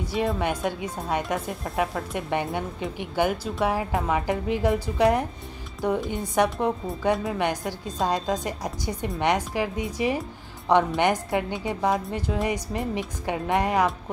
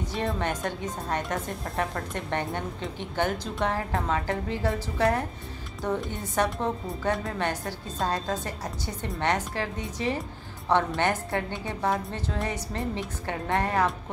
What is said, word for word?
लीजिए मैसर की सहायता से फटाफट से बैंगन क्योंकि गल चुका है, टमाटर भी गल चुका है, तो इन सब को कुकर में मैसर की सहायता से अच्छे से मैश कर दीजिए। और मैश करने के बाद में जो है इसमें मिक्स करना है आपको